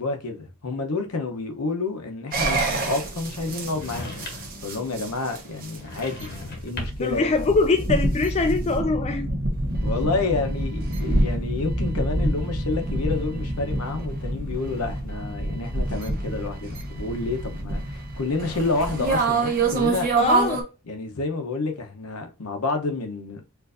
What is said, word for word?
هو كده هم دول كانوا بيقولوا ان احنا صحاب فمش عايزين نقعد معاهم. بقول لهم يا جماعه يعني عادي، ايه المشكله؟ بيحبوكوا جدا، انتوا مش عايزين تقعدوا معاهم. والله يعني يعني يمكن كمان اللي هم الشله الكبيره دول مش فارق معاهم، والتانيين بيقولوا لا احنا يعني احنا تمام كده لوحدنا. بقول ليه؟ طب ما كلنا شله واحده اصلا. يعني زي ما بقول لك احنا مع بعض من